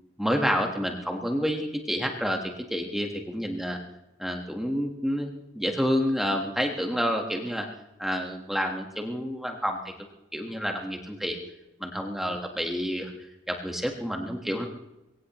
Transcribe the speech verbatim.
Mới vào á thì mình phỏng vấn với cái chị hát rờ thì cái chị kia thì cũng nhìn, ờ, ờ, cũng dễ thương, ờ, mình thấy tưởng đâu là, kiểu như là, ờ, làm ở trong văn phòng thì cũng, kiểu như là, đồng nghiệp thân thiện, mình hông ngờ là bị gặp người sếp của mình giống kiểu